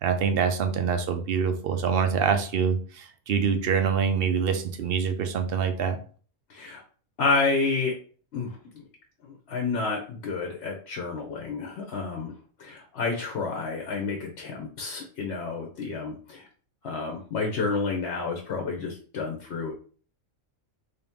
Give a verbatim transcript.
And I think that's something that's so beautiful. So I wanted to ask you, do you do journaling, maybe listen to music or something like that? I mm, I'm not good at journaling. Um, I try, I make attempts, you know, the um, um my journaling now is probably just done through